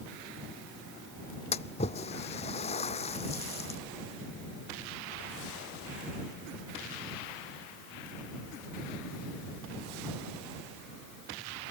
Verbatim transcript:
(no speech)